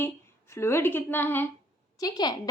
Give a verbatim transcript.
Fluid कितना है, ठीक है।